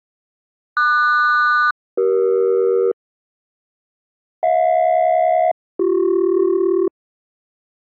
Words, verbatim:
(no speech)